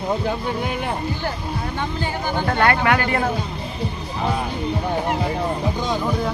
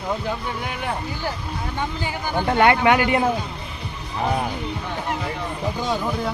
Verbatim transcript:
Light ಮೇಲೆ ಹಿಡಿಯೋಣ ನೋಡ್ರಿ.